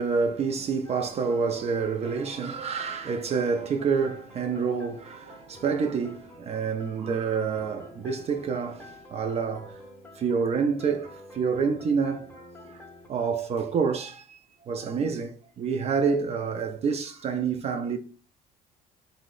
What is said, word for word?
Uh, B C pasta was a revelation. It's a thicker hand roll spaghetti, and uh, bistecca alla Fiorente, Fiorentina, of uh, course, was amazing. We had it uh, at this tiny family